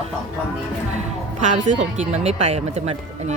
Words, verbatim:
สองกล่องนี้พาไปซื้อของกินมันไม่ไปมันจะมาอันนี้